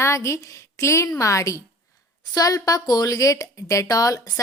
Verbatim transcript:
ಚೆನ್ನಾಗಿ ಕ್ಲೀನ್ ಮಾಡಿ. ಸ್ವಲ್ಪ ಕೋಲ್ಗೇಟ್, ಡೆಟಾಲ್